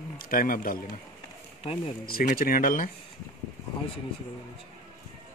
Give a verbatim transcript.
Time आप डाल देना। टाइम है, सिग्नेचर यहाँ डालना है। हाँ सिग्नेचर।